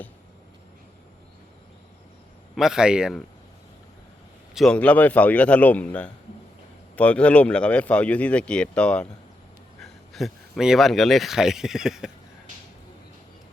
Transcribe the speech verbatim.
มาไข่อันช่วงเราไปเฝ้าอยู่กระทะล่มนะเฝ้ากระทะล่มแล้วก็ไปเฝ้าอยู่ที่สะเกษต่อไม่ใช่วันก็เลขไข่